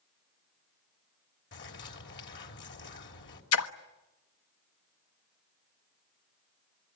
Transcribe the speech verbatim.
(no speech)